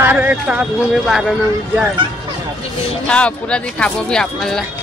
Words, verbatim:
एक साथ घूमे बारह न जाए। हाँ पूरा दिखाबो भी आप मला।